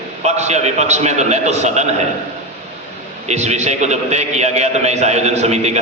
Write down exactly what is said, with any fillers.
पक्ष या विपक्ष में तो न तो सदन है, इस विषय को जब तय किया गया तो मैं इस आयोजन समिति का